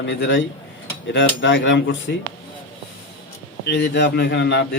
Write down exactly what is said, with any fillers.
নিজেরাই এটার ডায়াগ্রাম করছি। এই যেটা আপনি এখানে নাট